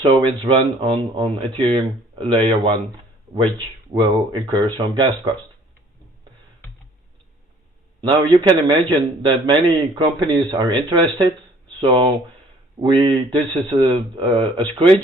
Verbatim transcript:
So it's run on, on Ethereum layer one, which will incur some gas cost. Now you can imagine that many companies are interested. So we this is a, a, a screenshot